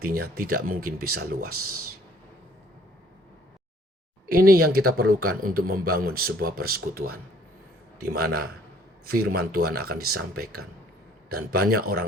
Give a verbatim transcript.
artinya tidak mungkin bisa luas. Ini yang kita perlukan untuk membangun sebuah persekutuan, di mana firman Tuhan akan disampaikan, dan banyak orang